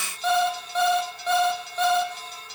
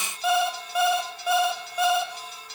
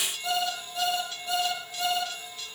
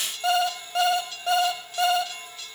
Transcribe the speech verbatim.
(no speech)